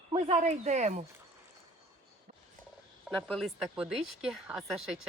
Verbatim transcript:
Ми зараз йдемо. Напились так водички, а Саша й